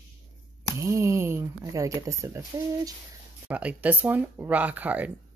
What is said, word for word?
Dang, I gotta get this in the fridge. Like this one, rock hard.